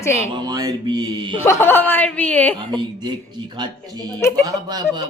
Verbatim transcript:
বাবা মায়ের বিয়ে বাবা মায়ের বিয়ে আমি দেখছি খাচ্ছি বাবা বাবা